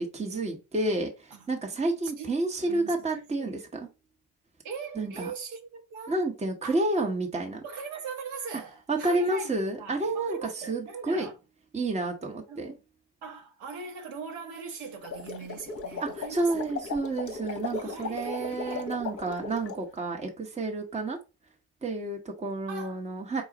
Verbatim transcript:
気づいて、あ、なんか最近ペンシル全然。型っていうんですか？えなんか、ペンシルなんていうの、クレヨンみたいな。わかります、わかります。わかりまはいはい。すあれあ、わかなんかすっります。なんごいか、いいなと思って。あ、あれ、なんかローラメルシエとかが有名ですよね。わあ、かります。そうです、そうです。なんかそれ、なんか何個かエクセルかなっていうところあ、の、はい。